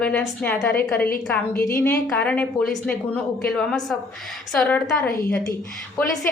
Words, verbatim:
સર્વેલન્સને આધારે કરેલી કામગીરીને કારણે પોલીસને ગુનો ઉકેલવામાં સરળતા રહી હતી. પોલીસે